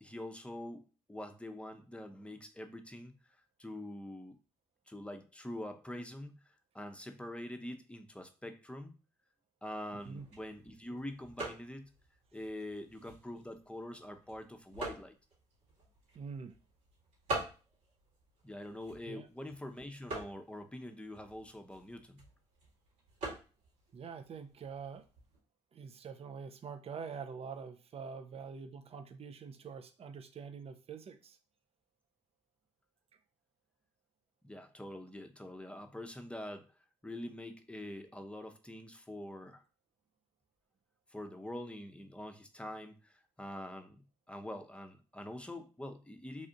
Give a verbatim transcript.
he also was the one that makes everything to to like through a prism and separated it into a spectrum. And Mhm. when if you recombine it, uh, you can prove that colors are part of a white light. Mm. Yeah, I don't know. Uh, Yeah. what information or, or opinion do you have also about Newton? Yeah, I think uh, he's definitely a smart guy. Had a lot of uh, valuable contributions to our s- understanding of physics. Yeah, totally. Yeah, totally. A person that really make a, a lot of things for for the world in, in on his time, and and well, and and also well, it, it